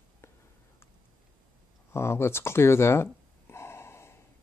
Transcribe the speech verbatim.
Uh, let's clear that.